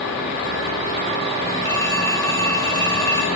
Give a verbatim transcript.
(no speech)